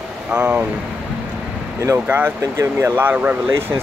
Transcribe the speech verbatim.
Um, you know, God's been giving me a lot of revelations